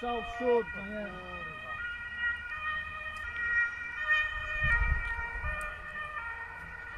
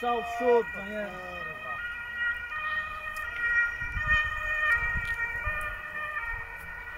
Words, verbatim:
Strzał w przód, no nie?